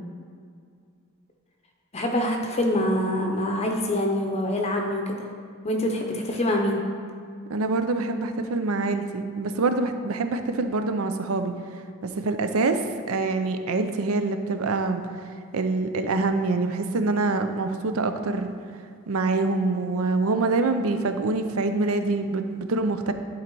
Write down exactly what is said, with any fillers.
بحب احتفل مع مع عيلتي يعني وعيال عمي وكده. وانتي بتحبي تحتفلي مع مين؟ انا برضو بحب احتفل مع عيلتي، بس برضو بح- بحب احتفل برضو مع صحابي. بس في الاساس آه، يعني عيلتي هي اللي بتبقى ال- الاهم. يعني بحس ان انا مبسوطة اكتر معاهم، و- وهما دايما بيفاجئوني في عيد ميلادي بط- بطرق مختلفة.